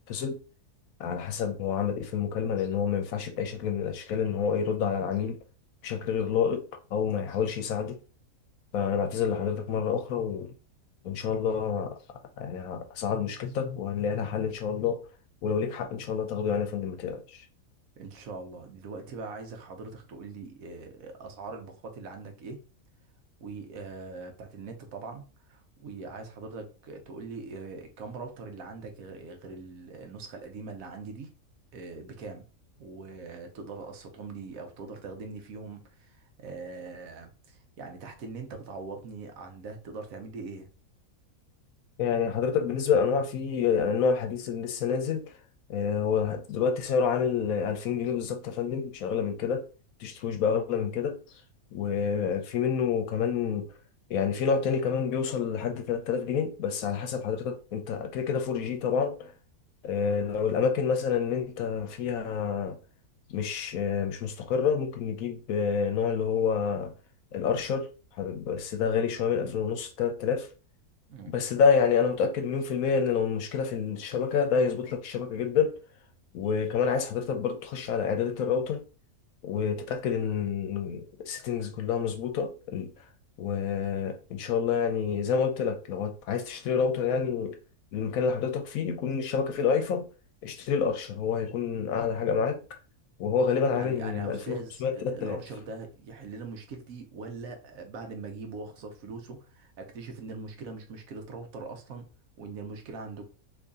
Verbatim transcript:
خسر، على حسب هو عمل ايه في المكالمة، لأن هو ما ينفعش بأي شكل من الأشكال إن هو يرد على العميل بشكل غير لائق أو ما يحاولش يساعده. فأنا بعتذر لحضرتك مرة أخرى و... وإن شاء الله يعني هصعد مشكلتك وهنلاقي لها حل إن شاء الله. ولو ليك حق إن شاء الله تاخده يعني يا فندم، ما تقلقش. ان شاء الله. دلوقتي بقى عايزك حضرتك تقول لي آه، اسعار الباقات اللي عندك ايه، وبتاعت النت طبعا. وعايز حضرتك تقول لي آه، كام راوتر اللي عندك غير غير النسخة القديمة اللي عندي دي آه، بكام، وتقدر تقسطهم لي او تقدر تخدمني فيهم آه، يعني تحت ان انت بتعوضني عن ده تقدر تعمل لي ايه؟ يعني حضرتك بالنسبة للأنواع، في النوع الحديث اللي لسه نازل، آه، هو دلوقتي سعره عامل ألفين جنيه بالظبط يا فندم، مش أغلى من كده، متشتروش بقى أغلى من كده. وفي منه كمان، يعني في نوع تاني كمان بيوصل لحد تلات آلاف جنيه، بس على حسب حضرتك انت كده كده فور جي طبعا. آه، لو الأماكن مثلا اللي انت فيها مش آه، مش مستقرة، ممكن نجيب آه، نوع اللي هو الأرشر، بس ده غالي شوية من ألفين ونص لتلات آلاف. مم. بس ده يعني أنا متأكد مليون في المية إن لو المشكلة في الشبكة ده هيظبط لك الشبكة جدا. وكمان عايز حضرتك برضه تخش على إعدادات الراوتر وتتأكد إن السيتنجز كلها مظبوطة. وإن شاء الله يعني زي ما قلت لك، لو عايز تشتري راوتر يعني المكان اللي حضرتك فيه يكون الشبكة فيه ضعيفة، اشتري الأرشر، هو هيكون أعلى حاجة معاك، وهو غالبا يعني عامل يعني يا من استاذ ألفين وخمسمية ل الارشر تلات آلاف. ده يحل لنا مشكلتي، ولا بعد ما اجيبه واخسر فلوسه اكتشف ان المشكله مش مشكله راوتر اصلا، وان المشكله عنده؟